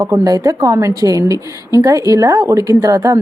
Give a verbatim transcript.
తప్పకుండా అయితే కామెంట్ చేయండి. ఇంకా ఇలా ఉడికిన తర్వాత